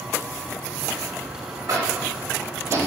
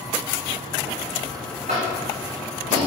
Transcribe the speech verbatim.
(no speech)